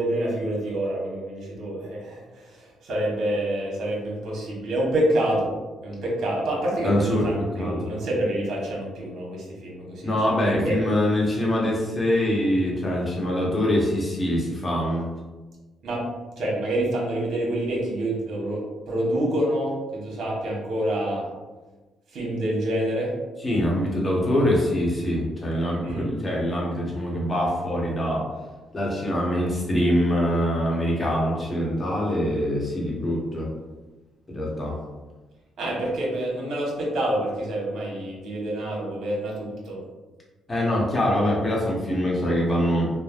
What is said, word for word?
Prima figurati ora, quindi come dici tu, eh, sarebbe, sarebbe impossibile. È un peccato, è un peccato. Ma a parte che non si fanno più, non sembra che li facciano più, no, questi film così. No, vabbè, i film nel cinema dei sei, cioè nel cinema d'autore, sì, sì, si fanno. Ma, cioè, magari fanno rivedere quelli vecchi, io intendo, producono, che tu sappia, ancora film del genere? Sì, in ambito d'autore, sì, sì, cioè Mm. l'ambito, cioè, l'ambito, diciamo, che va fuori da- dal cinema mainstream eh, americano, occidentale, sì, di brutto, in realtà. Eh, perché beh, non me lo aspettavo, perché sai, ormai vive denaro, governa tutto. Eh no, chiaro, vabbè, quella sono film sai, che vanno